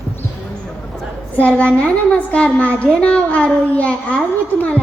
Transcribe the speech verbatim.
सर्वांना नमस्कार. माझे नाव आरोही आहे. आज मी तुम्हाला